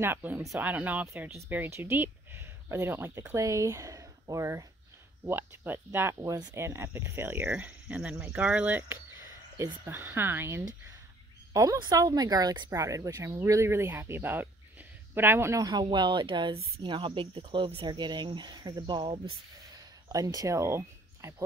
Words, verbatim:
not bloom. So I don't know if they're just buried too deep, or they don't like the clay, or what. But that was an epic failure. And then my garlic is behind. Almost all of my garlic sprouted, which I'm really, really happy about. But I won't know how well it does, you know, how big the cloves are getting, or the bulbs, until I pull